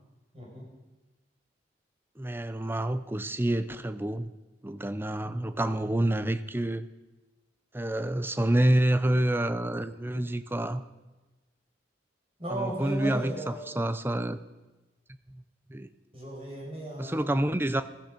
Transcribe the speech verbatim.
Mais le Maroc aussi est très beau. Le Ghana, le Cameroun avec euh, euh, son air, euh, je dis quoi. Non, Cameroun, lui, vraiment, avec sa, sa, sa- oui. j'aurais aimé, Parce que le hein. Cameroun, déjà.